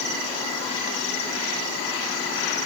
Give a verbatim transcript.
(no speech)